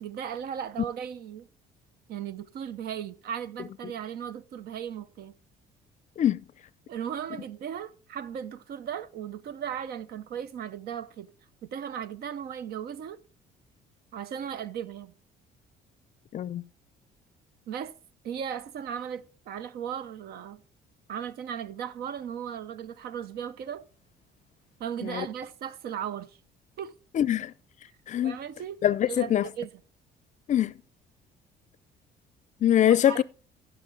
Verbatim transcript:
جدها قال لها لا ده هو جاي، يعني الدكتور البهايم. قعدت بقى تتريق عليه ان هو دكتور بهايم وبتاع. المهم جدها حب الدكتور ده، والدكتور ده عادي يعني كان كويس مع جدها وكده، واتفق مع جدها ان هو يتجوزها عشان هو يقدمها يعني. مم. بس هي اساسا عملت على حوار، عملت يعني على جدها حوار ان هو الراجل ده اتحرش بيها وكده. فقام جدها قال بس شخص العوري ما عملش اللي لبست نفسها. هتجوزها. شكله